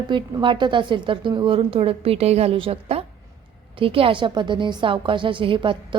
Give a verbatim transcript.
पीठ वाटत असेल तर तुम्ही वरून थोडं पीठही घालू शकता. ठीक आहे. अशा पद्धतीने सावकाश असे हे पातळ